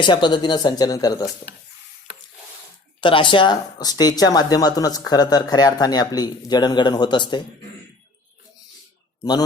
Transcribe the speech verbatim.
अशा पद्धतीनं संचालन करत असतं. तर अशा स्टेजच्या माध्यमातूनच खरं तर खऱ्या अर्थाने आपली जडणघडण होत असते. म्हणून